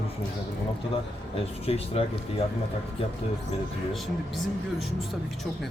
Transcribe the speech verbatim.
Düşünüyoruz nedir bu noktada? E, suça iştirak etti, yardıma taktik yaptığı belirtiliyor. Şimdi bizim görüşümüz tabii ki çok net.